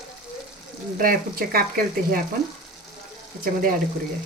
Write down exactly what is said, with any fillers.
ड्रायफ्रूटचे काप केले ते हे आपण त्याच्यामध्ये ॲड करूया.